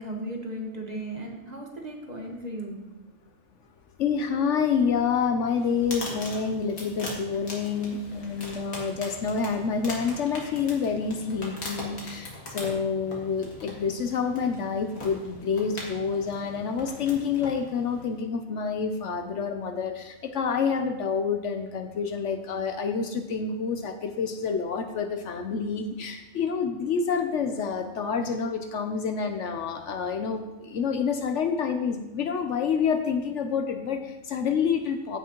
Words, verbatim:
How are you doing today and how's the day going for you? Hey, hi, yeah, my day is going a little bit boring and uh, just now I had my lunch and I feel very sleepy. So, like, this is how my life good days goes on. And I was thinking, like, you know, thinking of my father or mother. Like, I have a doubt and confusion. Like, I, I used to think who sacrifices a lot for the family. You know, these are these uh, thoughts, you know, which comes in and, uh, uh, you know, you know in a sudden time is we don't know why we are thinking about it, but suddenly it will pop